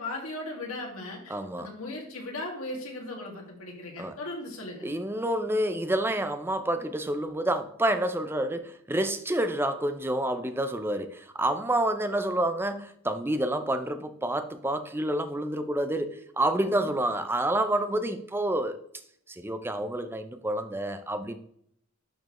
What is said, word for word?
பாதியோட விடாம, ஆமா. அந்த முயற்சி விடா முயற்சிங்கிறத உங்கள பார்த்து படிக்கிறீங்க. அ. தொடர்ந்து சொல்லுங்க. இன்னொன்னு இதெல்லாம் என் அம்மா, அப்பா கிட்ட சொல்லும்போது, அப்பா என்ன சொல்றாரு, "ரெஸ்ட் எடுடா கொஞ்சம்" அப்படின்னு தான் சொல்லுவாரு. அம்மா வந்து என்ன சொல்லுவாங்க, "தம்பி இதெல்லாம் பண்றப்போ பார்த்துப்பா, கீழலாம் விழுந்துறக்கூடாது" அப்படின்னு தான் சொல்லுவாங்க. அதெல்லாம் பண்ணும்போது இப்போ சரி ஓகே அவங்களுக்கு நான் இன்னும் குழந்தை அப்படின்னு